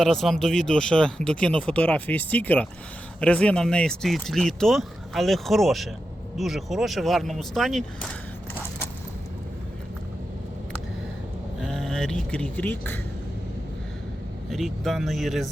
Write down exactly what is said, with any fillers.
Зараз вам до відео ще докину фотографії стікера. Резина в неї стоїть літо, але хороше, дуже хороше, в гарному стані. Рік, рік, рік. Рік даної резини.